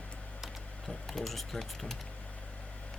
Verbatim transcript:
Так, тоже с текстом.